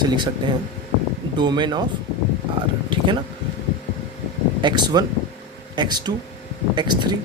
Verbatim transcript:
लिख सकते हैं डोमेन ऑफ आर, ठीक है ना। X one, x to, x three,